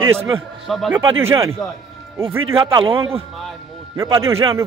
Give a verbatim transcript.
Isso, meu, meu padrinho Jame. O vídeo já tá longo. Meu padrinho Jame.